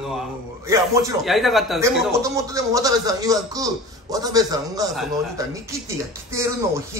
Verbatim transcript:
いやもちろんやりたかったんですけど、でももともとでも渡部さん曰く渡部さんがその言ったらミキティが着てるのを披